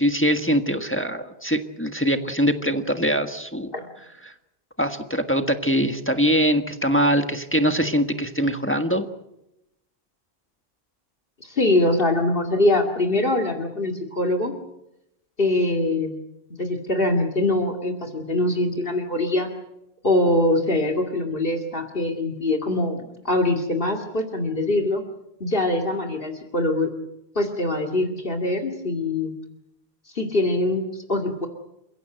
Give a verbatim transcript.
Y si él siente, o sea, se- sería cuestión de preguntarle a su, a su terapeuta que está bien, que está mal, que, que no se siente que esté mejorando. Sí, o sea, lo mejor sería primero hablarlo con el psicólogo, eh, decir que realmente no, el paciente no siente una mejoría o si hay algo que lo molesta, que le impide como abrirse más, pues también decirlo. Ya de esa manera el psicólogo pues te va a decir qué hacer, si, si tienen o si pueden